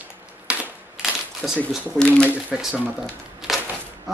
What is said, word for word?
Kasi gusto ko yung may effect sa mata.